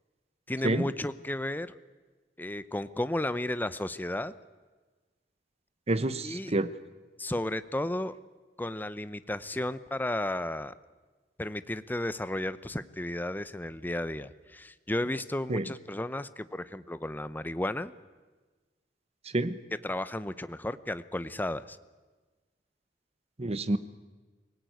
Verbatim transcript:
Tiene Sí, mucho que ver eh, con cómo la mire la sociedad eso es cierto. y sobre todo con la limitación para permitirte desarrollar tus actividades en el día a día. Yo he visto muchas Sí, personas que, por ejemplo, con la marihuana, que sí. trabajan mucho mejor que alcoholizadas. Es-